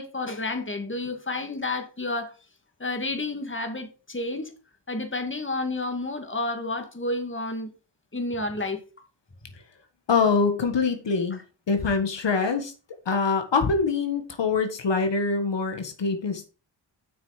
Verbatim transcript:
for granted. Do you find that your uh, reading habit change uh, depending on your mood or what's going on in your life? Oh, completely. If I'm stressed, uh, often lean towards lighter, more escapist